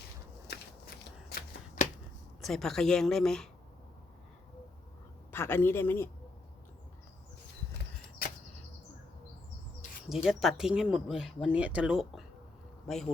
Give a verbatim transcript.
ใส่ผักขยงได้ไหมผักอันนี้ได้ไหมเนี่ยเดี๋ยวจะตัดทิ้งให้หมดเลยวันนี้จะโละใบโห